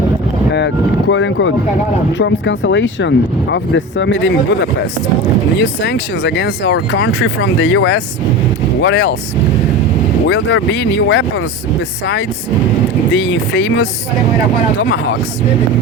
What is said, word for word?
uh, quote-unquote, Trump's cancellation of the summit in Budapest, new sanctions against our country from the U S. What else? Will there be new weapons besides the infamous Tomahawks?